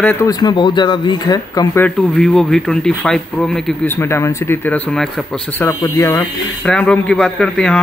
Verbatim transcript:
तो इसमें बहुत ज़्यादा वीक है compare to Vivo V twenty five pro में, क्योंकि इसमें डायमेंसिटी तेरह सौ मैक्स का प्रोसेसर आपको दिया हुआ है। रैम रोम की बात करते हैं यहाँ